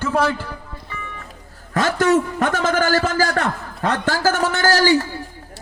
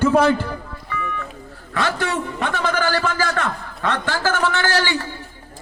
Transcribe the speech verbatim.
two point ಹತ್ತು ಹತ್ತೊಂಬತ್ತರಲ್ಲಿ ಪಂದ್ಯಾಟ ಆ ತನಕದ ಮುನ್ನಡೆಯಲ್ಲಿ